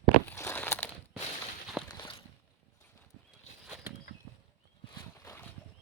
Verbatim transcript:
(no speech)